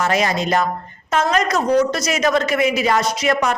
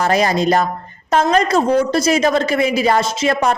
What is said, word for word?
പറയാനില്ല. തങ്ങൾക്ക് വോട്ടു ചെയ്തവർക്ക് വേണ്ടി രാഷ്ട്രീയ പാർട്ടി